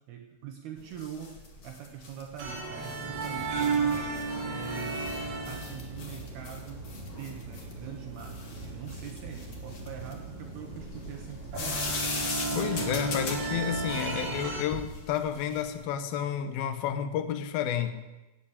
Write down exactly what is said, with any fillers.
É por isso que ele tirou essa questão da tarifa. Atingir o mercado dele, das grandes marcas. Eu não sei se é isso, posso estar errado, porque foi o que eu escutei assim. Pois é, rapaz, aqui assim, eu, eu tava vendo a situação de uma forma um pouco diferente.